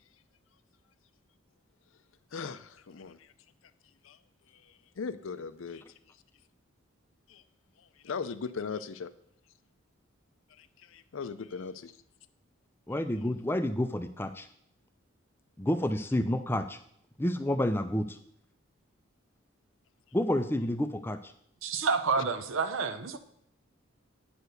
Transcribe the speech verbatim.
Come on. Yeah, good, a big. That was a good penalty, Sha. That was a good penalty. Why they go? Why they go for the catch? Go for the save, not catch. This one by na goat. Go for the save. They go for catch. See, I call Adams. This one.